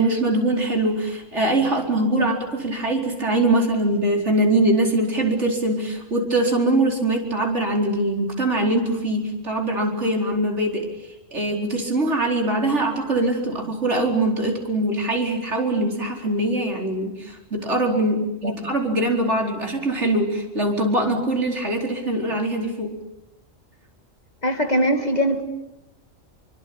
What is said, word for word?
مش مضمون حلو. آه، اي حائط مهجور عندكم في الحي تستعينوا مثلا بفنانين، الناس اللي بتحب ترسم وتصمموا رسومات تعبر عن المجتمع اللي انتوا فيه، تعبر عن قيم، عن مبادئ، آه، وترسموها عليه. بعدها اعتقد الناس هتبقى فخورة قوي بمنطقتكم، والحي هيتحول لمساحة فنية يعني بتقرب من يتقرب الجيران ببعض، يبقى شكله حلو لو طبقنا كل الحاجات اللي احنا بنقول عليها دي فوق. عارفة كمان في جانب